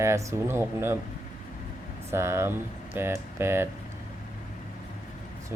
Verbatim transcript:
แปดศูนย์หกนะครับสามแปดแปด